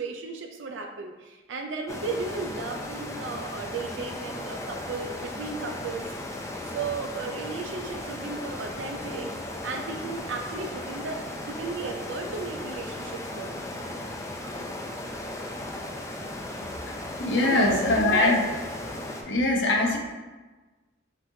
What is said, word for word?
relationships would happen, and there would be little love uh, dating and uh, couples, between couples. So uh, relationships would be more authentic, and they would actually put in the, put in the effort to make relationships work. Yes, uh, and yes, as